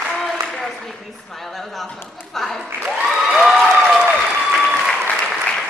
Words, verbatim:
Oh, you girls make me smile. That was awesome. Five.